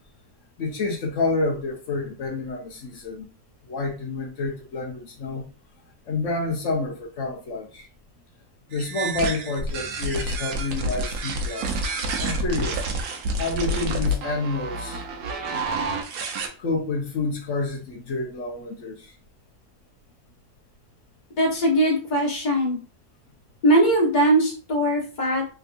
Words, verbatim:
They change the color of their fur depending on the season, white in winter to blend with snow, and brown in summer for camouflage. The small body parts like ears help me why feet well. I'm curious, how do you think these animals cope with food scarcity during long winters? That's a good question. Many of them store fat